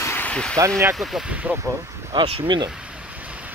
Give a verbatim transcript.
Ще стане някаква катастрофа, аз ще мина.